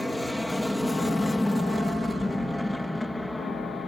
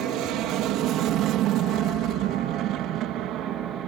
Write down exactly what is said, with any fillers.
(no speech)